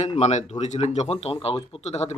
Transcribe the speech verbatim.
মানে ধরেছিলেন যখন তখন কাগজপত্র দেখাতে